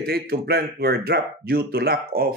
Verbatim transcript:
eight complaints were dropped due to lack of